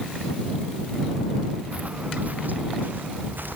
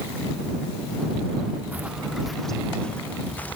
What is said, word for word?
(no speech)